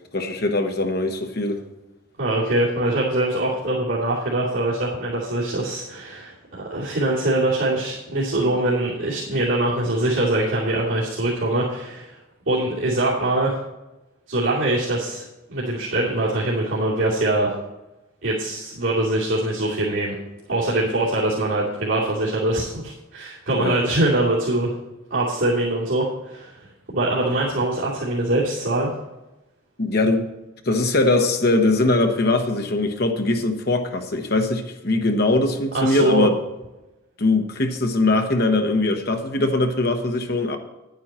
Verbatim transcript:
Recherchiert habe ich da noch nicht so viel. Ah, okay. Ich habe selbst auch darüber nachgedacht, aber ich dachte mir, dass sich das äh, finanziell wahrscheinlich nicht so lohnt, wenn ich mir danach nicht so sicher sein kann, wie einfach ich zurückkomme. Und ich sag mal, solange ich das mit dem Studentenbeitrag hinbekomme, wäre es ja, jetzt würde sich das nicht so viel nehmen. Außer dem Vorteil, dass man halt privat versichert ist, kommt man halt schneller zu Arztterminen und so. Wobei, aber du meinst, man muss Arzttermine selbst zahlen? Ja, du, das ist ja das, der, der Sinn einer Privatversicherung. Ich glaube, du gehst in Vorkasse. Ich weiß nicht, wie genau das funktioniert, Ach so. aber du kriegst es im Nachhinein dann irgendwie erstattet wieder von der Privatversicherung ab.